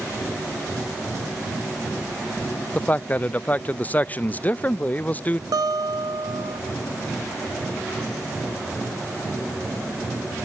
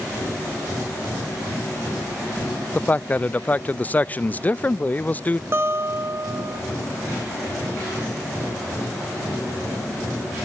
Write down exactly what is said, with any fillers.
The fact that it affected the sections differently was due